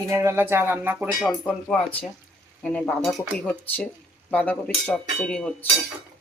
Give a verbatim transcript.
দিনের বেলা যা রান্না করে অল্প অল্প আছে। এখানে বাঁধাকপি হচ্ছে, বাঁধাকপির চচ্চড়ি হচ্ছে।